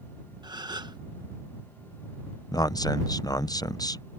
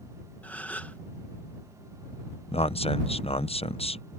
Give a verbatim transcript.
Nonsense, nonsense.